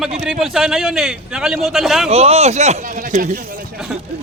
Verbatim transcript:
Mag-triple sana yun eh. Nakalimutan lang. Oo, siya.